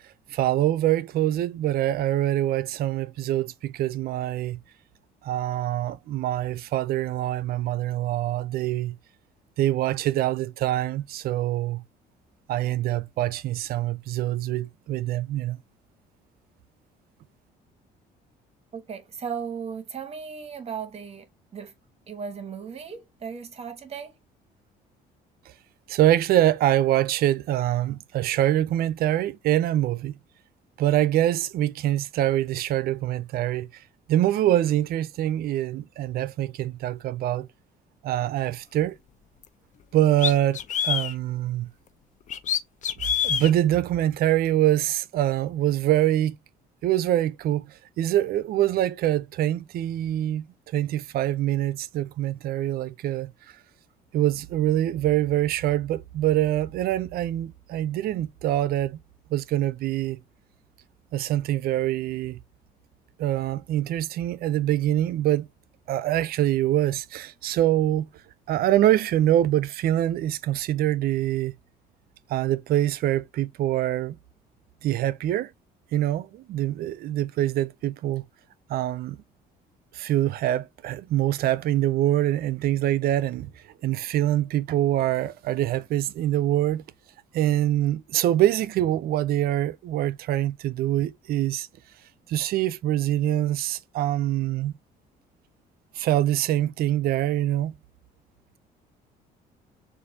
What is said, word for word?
follow very closely, but I, I already watched some episodes because my uh my father-in-law and my mother-in-law they they watch it all the time, so I end up watching some episodes with with them. You know. Okay, so tell me about the the. It was a movie that you saw today. So actually, I, I watched um, a short documentary and a movie. But I guess we can start with the short documentary. The movie was interesting and, and definitely can talk about uh, after. But um, but the documentary was uh, was very it was very cool. Is it it was like a twenty twenty five minutes documentary, like uh, it was really very very short, but but uh, and I, I I didn't thought that was gonna be uh, something very uh, interesting at the beginning, but uh, actually it was. So uh, I don't know if you know, but Finland is considered the uh, the place where people are the happier. You know, the the place that people um, feel hap- most happy in the world, and, and things like that. And and Finland people are are the happiest in the world. And so basically, wh- what they are were trying to do is to see if Brazilians um, felt the same thing there, you know.